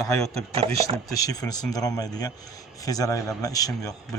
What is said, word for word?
Hayotda bitta g'ishtni, bitta shifrni sindirolmaydigan fezalaklar bilan ishim yo'q.